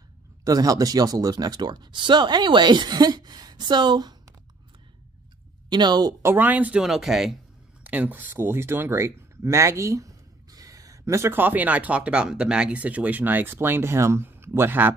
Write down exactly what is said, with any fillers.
Doesn't help that she also lives next door. So anyway, so, you know, Orion's doing okay in school. He's doing great. Maggie, Mister Coffee and I talked about the Maggie situation. I explained to him what happened.